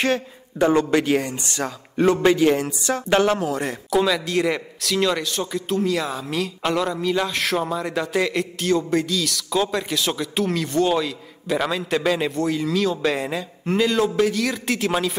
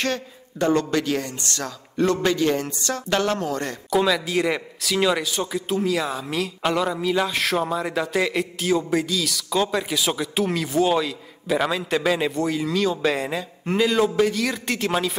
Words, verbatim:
dall'obbedienza, l'obbedienza dall'amore, come a dire: Signore, so che tu mi ami, allora mi lascio amare da te e ti obbedisco perché so che tu mi vuoi veramente bene, vuoi il mio bene. Nell'obbedirti ti manifesterai